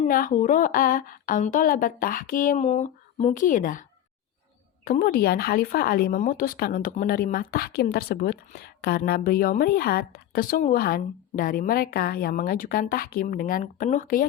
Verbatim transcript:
annahu ra'a an talabat tahkimu mukidah. Kemudian Khalifah Ali memutuskan untuk menerima tahkim tersebut karena beliau melihat kesungguhan dari mereka yang mengajukan tahkim dengan penuh keyakinan